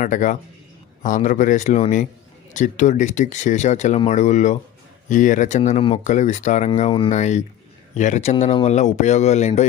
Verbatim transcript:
కర్ణాటక, ఆంధ్రప్రదేశ్లోని చిత్తూరు డిస్టిక్ శేషాచలం అడవుల్లో ఈ ఎర్రచందనం మొక్కలు విస్తారంగా ఉన్నాయి. ఎర్రచందనం వల్ల ఉపయోగాలు ఏంటో